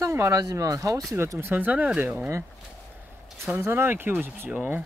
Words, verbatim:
딱 말하지만 하우스가 좀 선선해야 돼요. 선선하게 키우십시오.